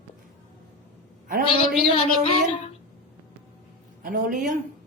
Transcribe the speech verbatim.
Ano, ano uli yun? Ano uli yun? Ano uli yun?